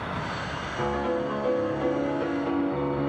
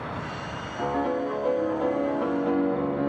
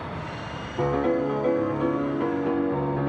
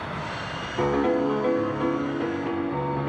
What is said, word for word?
(no speech)